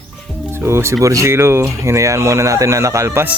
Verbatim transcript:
So si Borsilo, hinayaan muna natin na nakalpas.